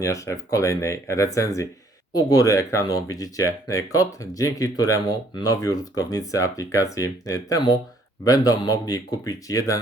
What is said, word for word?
w kolejnej recenzji. U góry ekranu widzicie kod, dzięki któremu nowi użytkownicy aplikacji Temu będą mogli kupić jeden